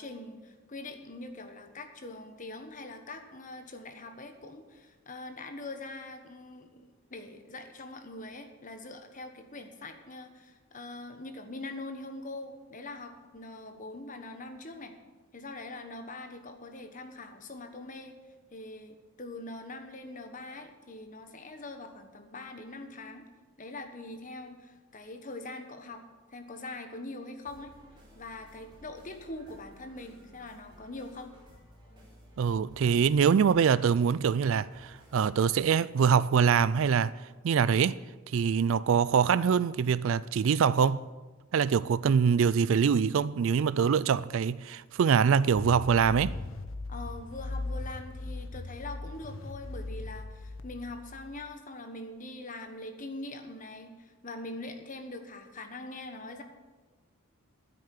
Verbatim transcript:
trình quy định như kiểu là các trường tiếng hay là các uh, trường đại học ấy cũng uh, đã đưa ra um, để dạy cho mọi người ấy, là dựa theo cái quyển sách uh, uh, như kiểu Minano Nihongo, đấy là học N bốn và N năm trước này. Thế sau đấy là N ba thì cậu có thể tham khảo Somatome. Thì từ N năm lên N ba ấy, thì nó sẽ rơi vào khoảng tầm ba đến năm tháng. Đấy là tùy theo cái thời gian cậu học, xem có dài có nhiều hay không ấy, và cái độ tiếp thu của bản thân mình xem là nó có nhiều không. Ừ, thì nếu như mà bây giờ tớ muốn kiểu như là uh, tớ sẽ vừa học vừa làm hay là như nào đấy, thì nó có khó khăn hơn cái việc là chỉ đi du học không? Hay là kiểu có cần điều gì phải lưu ý không? Nếu như mà tớ lựa chọn cái phương án là kiểu vừa học vừa làm ấy. Ờ, vừa học vừa làm thì tớ thấy là cũng được thôi, bởi vì là mình học xong nhá, xong là mình đi làm lấy kinh nghiệm này, và mình luyện thêm được khả, khả năng nghe nói ra